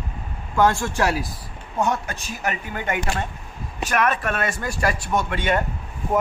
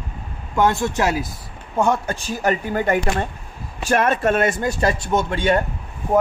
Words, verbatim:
पाँच सौ चालीस। बहुत अच्छी अल्टीमेट आइटम है, चार कलर है इसमें, स्टच बहुत बढ़िया है।